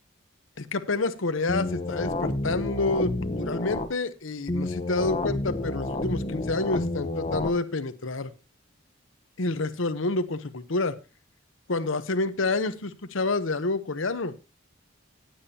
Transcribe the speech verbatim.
Es que apenas Corea se está despertando culturalmente y no sé si te has dado cuenta, pero en los últimos quince años están tratando de penetrar el resto del mundo con su cultura. Cuando hace veinte años tú escuchabas de algo coreano